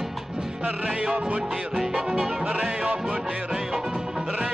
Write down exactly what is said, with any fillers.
Reo, putti, reo, reo, putti, reo, reo.